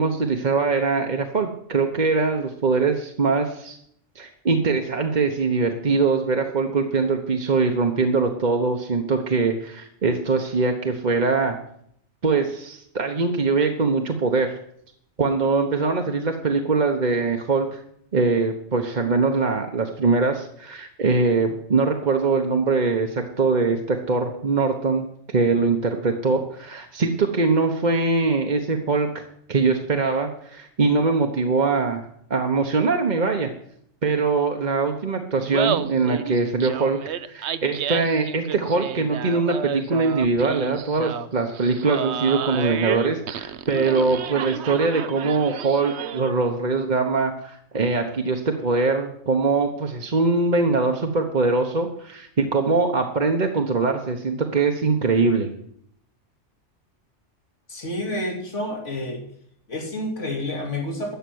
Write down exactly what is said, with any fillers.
utilizaba era, era Hulk. Creo que eran los poderes más interesantes y divertidos, ver a Hulk golpeando el piso y rompiéndolo todo. Siento que esto hacía que fuera, pues, alguien que yo veía con mucho poder. Cuando empezaron a salir las películas de Hulk, eh, pues al menos la- las primeras, eh, no recuerdo el nombre exacto de este actor Norton que lo interpretó. Siento que no fue ese Hulk que yo esperaba y no me motivó a, a emocionarme, vaya. Pero la última actuación Well, en la que ladies and salió Hulk, gentlemen, I guess you este, este could Hulk que say no tiene that una was película a individual, ¿verdad? piece Todas of las, las películas han sido con los fire. Vengadores, pero pues la historia de cómo Hulk, los, los rayos gamma, eh, adquirió este poder, cómo pues es un vengador súper poderoso y cómo aprende a controlarse, siento que es increíble. Sí, de hecho, eh, es increíble. Me gusta